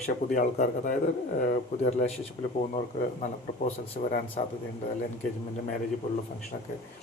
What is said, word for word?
പക്ഷേ പുതിയ ആൾക്കാർക്ക്, അതായത് പുതിയ റിലേഷൻഷിപ്പിൽ പോകുന്നവർക്ക് നല്ല പ്രപ്പോസൽസ് വരാൻ സാധ്യതയുണ്ട്. അല്ലെങ്കിൽ എൻഗേജ്മെൻറ്റ്, മാരേജ് പോലുള്ള ഫംഗ്ഷനൊക്കെ